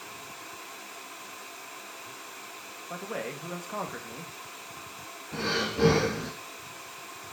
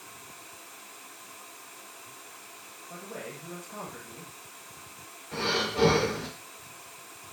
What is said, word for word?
By the way, who else conquered me?